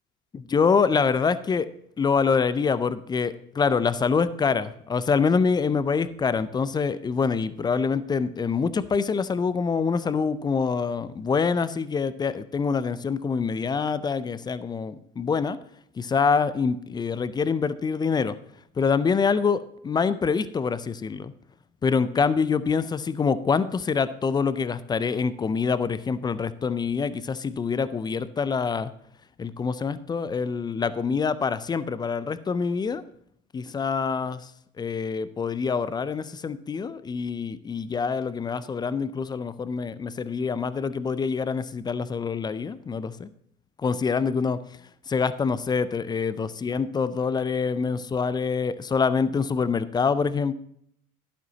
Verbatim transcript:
Yo la verdad es que lo valoraría porque, claro, la salud es cara, o sea, al menos en mi, en mi país es cara, entonces, y bueno, y probablemente en, en muchos países la salud como una salud como buena, así que te- tenga una atención como inmediata, que sea como buena, quizás in- eh, requiere invertir dinero, pero también es algo más imprevisto, por así decirlo. Pero en cambio yo pienso así como cuánto será todo lo que gastaré en comida, por ejemplo, el resto de mi vida, quizás si tuviera cubierta la el, ¿cómo se llama esto? El- la comida para siempre, para el resto de mi vida, quizás eh, podría ahorrar en ese sentido y, y ya lo que me va sobrando incluso a lo mejor me, me serviría más de lo que podría llegar a necesitar la salud en la vida, no lo sé. Considerando que uno se gasta, no sé, te- eh, doscientos dólares mensuales solamente en supermercado, por ejemplo.